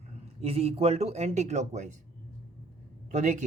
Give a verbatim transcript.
Is equal to anti clockwise. तो देखिए